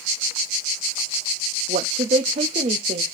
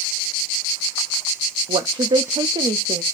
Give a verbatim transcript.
What should they take anything